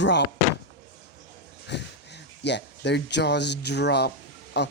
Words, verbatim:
drop. Yeah, their jaws drop. Oh,